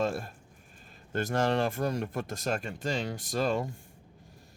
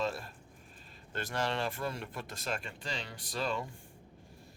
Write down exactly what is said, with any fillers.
But there's not enough room to put the second thing, so